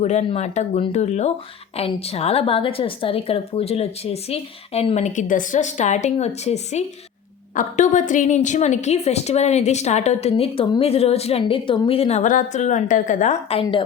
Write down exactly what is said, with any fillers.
గుడి అన్నమాట గుంటూరులో. అండ్ చాలా బాగా చేస్తారు ఇక్కడ పూజలు వచ్చేసి. అండ్ మనకి దసరా స్టార్టింగ్ వచ్చేసి అక్టోబర్ త్రీ నుంచి మనకి ఫెస్టివల్ అనేది స్టార్ట్ అవుతుంది. తొమ్మిది రోజులు అండి, తొమ్మిది నవరాత్రులు అంటారు కదా. అండ్